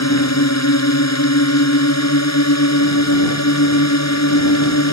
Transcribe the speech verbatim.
(no speech)